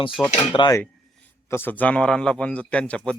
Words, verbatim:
स्वातंत्र्य आहे तसं जनावरांना पण त्यांच्या पद्धती